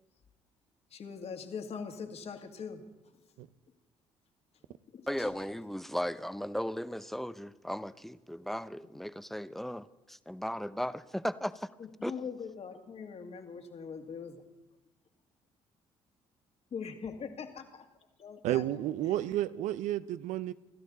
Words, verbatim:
She was uh, she did a song with Silk the Shocker too. Oh yeah, when he was like, "I'm a no limit soldier. I'ma keep it about it." Make her say, "Uh," and about it, about it. What was it though? I can't even remember which one it was, but it was. Hey, what year? What year did Money